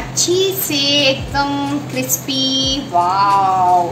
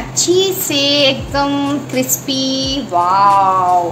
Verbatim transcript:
अच्छी से एकदम क्रिस्पी। वाव।